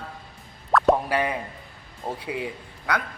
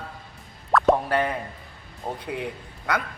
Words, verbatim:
ทองแดงโอเคงั้น